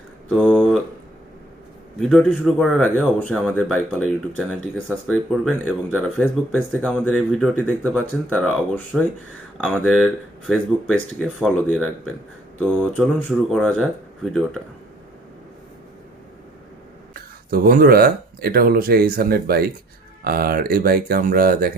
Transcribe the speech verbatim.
তো ভিডিওটি শুরু করার আগে অবশ্যই আমাদের বাইকপালা ইউটিউব চ্যানেলটিকে সাবস্ক্রাইব করবেন এবং যারা ফেসবুক পেজ থেকে আমাদের এই ভিডিওটি দেখতে পাচ্ছেন তারা অবশ্যই আমাদের ফেসবুক পেজটিকে ফলো দিয়ে রাখবেন। তো চলুন শুরু করা যাক ভিডিওটা। তো বন্ধুরা, এটা হলো সেই এইচ হান্ড্রেড বাইক, আর এই বাইকে আমরা দেখেন